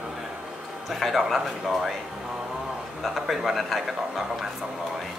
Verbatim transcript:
จะขายดอกละหนึ่งร้อยแต่ถ้าเป็นวันไทยก็ดอกละประมาณสองร้อย